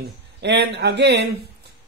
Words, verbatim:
And again,